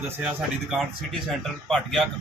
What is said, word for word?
ਦੱਸਿਆ ਸਾਡੀ ਦੁਕਾਨ ਸਿਟੀ ਸੈਂਟਰ ਭਾਟੀਆ